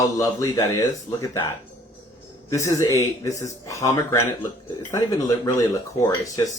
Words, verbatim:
How lovely that is. Look at that. This is a, this is pomegranate, it's not even really a liqueur, it's just